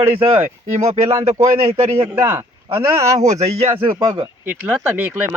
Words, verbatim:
પડી છે ઈમાં પેલા તો કોઈ નહીં કરી શકતા અને આ હો જઈ ગયા છે પગ એટલે તમે એકલે